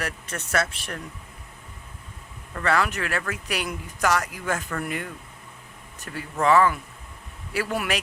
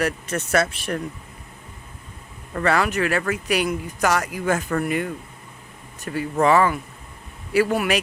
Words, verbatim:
the deception around you and everything you thought you ever knew to be wrong. It will make